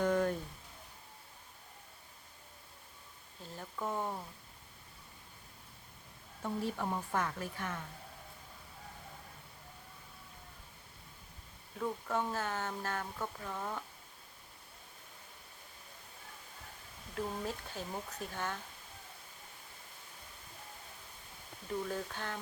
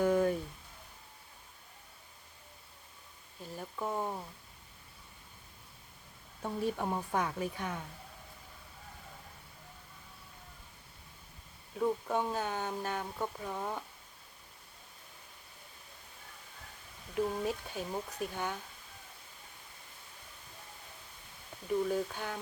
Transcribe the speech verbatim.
เลยเห็นแล้วก็ต้องรีบเอามาฝากเลยค่ะรูปก็งามน้ำก็เพราะดูเม็ดไข่มุกสิคะดูเลอค่า